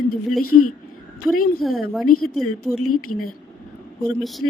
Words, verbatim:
இருந்து விலகி துறைமுக வணிகத்தில் பொருளீட்டினர். ஒரு மிஷனரி